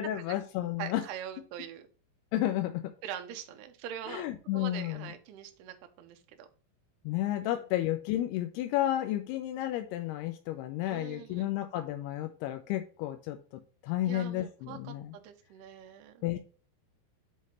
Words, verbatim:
れば、そんな。は通うというプランでしたね。それはそこまで、はい、うん。気にしてなかったんですけど。ね、だって雪雪が雪に慣れてない人がうね、雪のーん。中で迷ったら結構ちょっと大いや、もう変ですも怖かっんね。たですね。え。